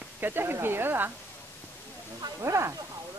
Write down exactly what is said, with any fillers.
给这个给了，不是。